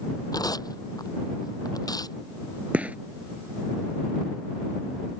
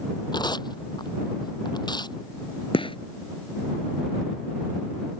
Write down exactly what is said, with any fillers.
(no speech)